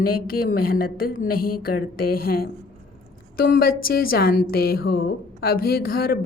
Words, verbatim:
पढ़ने की मेहनत नहीं करते हैं। तुम बच्चे जानते हो अभी घर